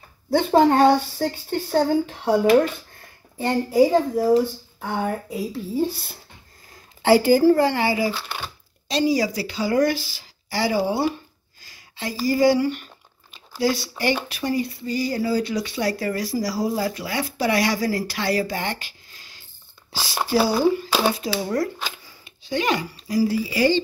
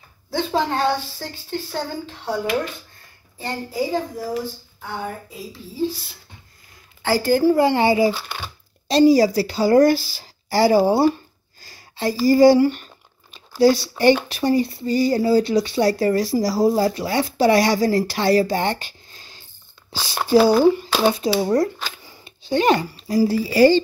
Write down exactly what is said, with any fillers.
This one has sixty-seven colors, and eight of those are A Bs. I didn't run out of any of the colors at all. I even, this eight twenty-three, I know it looks like there isn't a whole lot left, but I have an entire bag still left over. So yeah, and the A